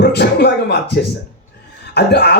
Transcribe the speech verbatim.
వృక్షంలాగా మార్చేశారు. అది